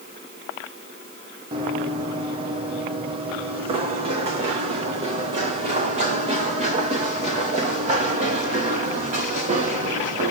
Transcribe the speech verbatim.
(no speech)